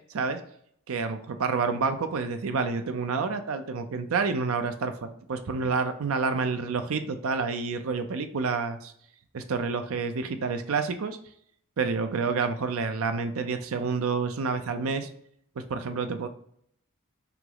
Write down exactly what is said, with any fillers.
¿sabes? Que a lo mejor para robar un banco puedes decir, vale, yo tengo una hora, tal, tengo que entrar y en una hora estar fuera. Puedes poner una, una alarma en el relojito, tal, ahí rollo películas, estos relojes digitales clásicos, pero yo creo que a lo mejor leer la mente diez segundos una vez al mes, pues por ejemplo, te, po-